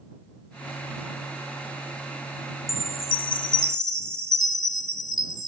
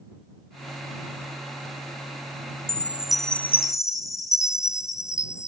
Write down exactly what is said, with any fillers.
(no speech)